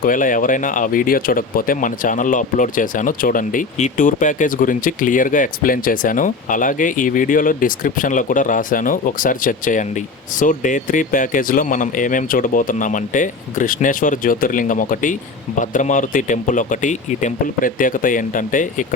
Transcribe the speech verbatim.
ఒకవేళ ఎవరైనా ఆ వీడియో చూడకపోతే మన ఛానల్లో అప్లోడ్ చేశాను, చూడండి. ఈ టూర్ ప్యాకేజ్ గురించి క్లియర్గా ఎక్స్ప్లెయిన్ చేశాను. అలాగే ఈ వీడియోలో డిస్క్రిప్షన్లో కూడా రాశాను, ఒకసారి చెక్ చేయండి. సో డే త్రీ ప్యాకేజ్లో మనం ఏమేమి చూడబోతున్నామంటే కృష్ణేశ్వర్ జ్యోతిర్లింగం ఒకటి, భద్రమారుతి టెంపుల్ ఒకటి. ఈ టెంపుల్ ప్రత్యేకత ఏంటంటే ఇక్కడ